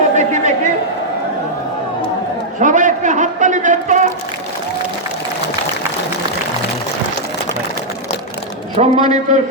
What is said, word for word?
দেখি দেখি সবাই একটা হাততালি দেন তো। সম্মানিত